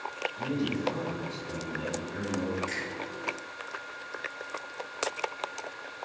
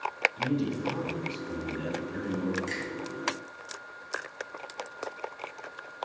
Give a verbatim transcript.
Many difficulties in the veterinary work.